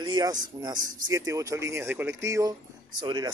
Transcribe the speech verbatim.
días, unas siete u ocho líneas de colectivo sobre la